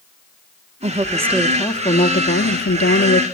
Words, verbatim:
I hope the state of health will not divide him from dining with